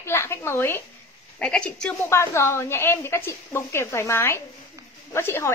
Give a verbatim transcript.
lạ khách mới. Đấy, các chị chưa mua bao giờ, nhà em thì các chị bồng kềm thoải mái. Các chị hỏi